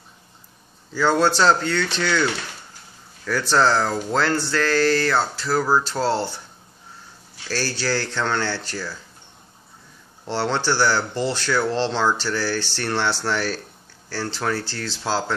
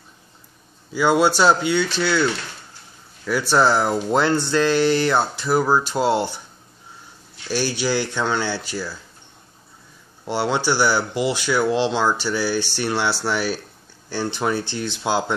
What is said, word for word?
Yo, what's up, YouTube? It's uh, Wednesday, October twelfth. A J coming at you. Well, I went to the bullshit Walmart today, seen last night, and twenty-twos popping